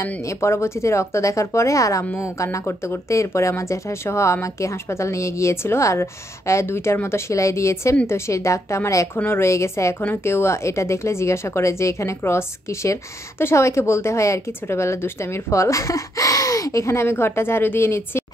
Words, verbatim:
পরবর্তীতে রক্ত দেখার পরে আর আম্মু কান্না করতে করতে এরপরে আমার জ্যাঠা সহ আমাকে হাসপাতাল নিয়ে গিয়েছিল আর দুইটার মতো সেলাই দিয়েছে। তো সেই দাগটা আমার এখনও রয়ে গেছে, এখনও কেউ এটা দেখলে জিজ্ঞাসা করে যে এখানে ক্রস কিসের। তো সবাইকে বলতে হয় আর কি, ছোটোবেলার দুষ্টামির ফল। এখানে আমি ঘরটা ঝাড়ু দিয়ে নিচ্ছি।